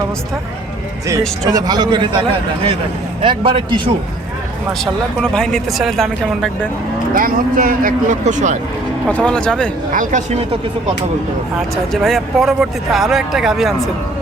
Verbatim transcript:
অবস্থা ভালো করে একবারে টিস্যু মাশাআল্লাহ। কোনো ভাই নিতে চাইলে দামে কেমন রাখবেন? দাম হচ্ছে এক লক্ষ ষাট। কথা বলা যাবে? হালকা সীমিত কিছু কথা বলতে হবে। আচ্ছা যে ভাইয়া পরবর্তীতে আরো একটা গাভী আনছেন